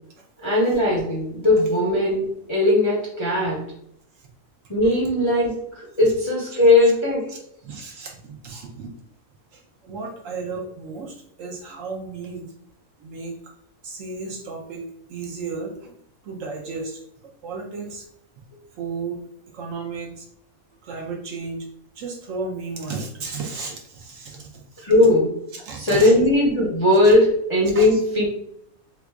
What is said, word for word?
Analyzing the woman yelling at cat meme like it's a scared text. What I love most is how memes make serious topic easier to digest. Politics, food, economics, climate change. Just throw a meme on it. True. Suddenly the world ending